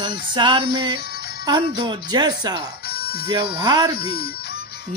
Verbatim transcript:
संसार में अंधों जैसा व्यवहार भी